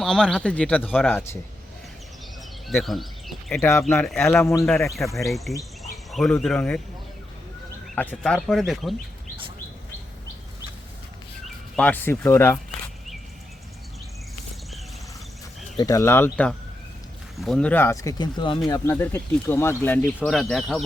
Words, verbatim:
আমার হাতে যেটা ধরা আছে দেখুন, এটা আপনার অ্যালামন্ডার একটা ভ্যারাইটি, হলুদ রঙের। আচ্ছা, তারপরে দেখুন পার্সিফ্লোরা, এটা লালটা। বন্ধুরা, আজকে কিন্তু আমি আপনাদেরকে টিকোমা গ্ল্যান্ডিফ্লোরা দেখাবো।